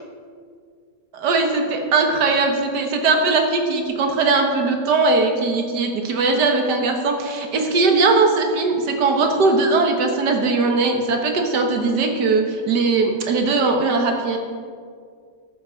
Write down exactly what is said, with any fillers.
Oui, c'était incroyable. C'était, c'était un peu la fille qui, qui contrôlait un peu le temps et qui, qui, qui voyageait avec un garçon. Et ce qui est bien dans ce film, c'est qu'on retrouve dedans les personnages de Your Name. C'est un peu comme si on te disait que les, les deux ont eu un happy end.